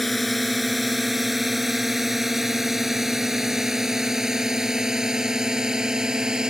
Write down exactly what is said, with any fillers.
(no speech)